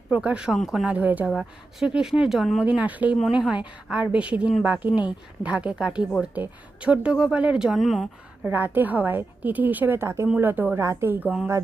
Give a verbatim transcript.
প্রকার শঙ্খনাদ হয়ে যাওয়া। শ্রীকৃষ্ণের জন্মদিন আসলেই মনে হয় আর বেশি দিন বাকি নেই ঢাকে কাঠি পড়তে। ছোট্ট গোপালের জন্ম রাতে হওয়ায় তিথি হিসেবে তাকে মূলত রাতেই গঙ্গা